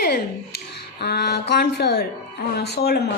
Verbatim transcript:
cornflour, சோள மாவு